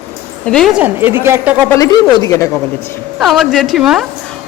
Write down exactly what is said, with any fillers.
দেখেছেন, এদিকে একটা কপালেটি, ওদিকে একটা কপালেটি। আমার জেঠিমা